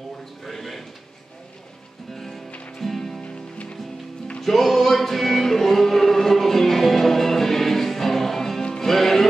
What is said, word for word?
Amen. Joy to the world, the Lord is come. Let